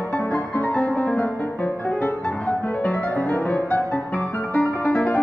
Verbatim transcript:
(no speech)